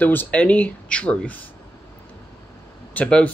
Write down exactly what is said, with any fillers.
there was any truth to both